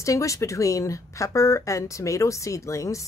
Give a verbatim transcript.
distinguish between pepper and tomato seedlings.